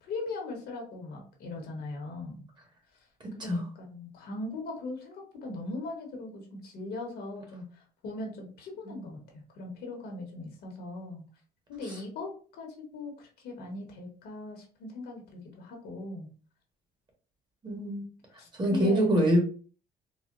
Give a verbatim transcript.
프리미엄을 쓰라고 막 이러잖아요. 그쵸. 그러니까 광고가 그래도 생각보다 너무 많이 들어오고 좀 질려서 좀 보면 좀 피곤한 것 같아요. 그런 피로감이 좀 있어서. 근데 이것 가지고 그렇게 많이 될까 싶은 생각이 들기도 하고. 음. 저는 근데 개인적으로 일